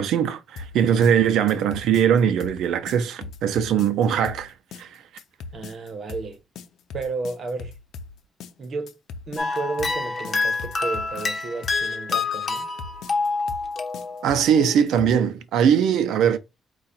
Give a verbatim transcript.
cinco. Y entonces ellos ya me transfirieron y yo les di el acceso. Ese es un, un hack. Ah, vale. Pero, a ver, yo me acuerdo que me comentaste que te habías ido a China un rato, ¿no? Ah, sí, sí, también. Ahí, a ver,